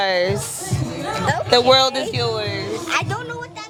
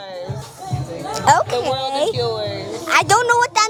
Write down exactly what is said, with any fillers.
Okay. The world is yours. I don't know what that